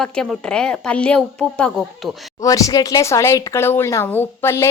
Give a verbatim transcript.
ಹಾಕ್ಕೊಂಬಿಟ್ರೆ ಪಲ್ಯ ಉಪ್ಪು ಉಪ್ಪಾಗಿ ಹೋಗ್ತು. ವರ್ಷಗಟ್ಲೆ ಸೊಳೆ ಇಟ್ಕೊಳ್ಳೋವು ನಾವು ಉಪ್ಪಲ್ಲೇ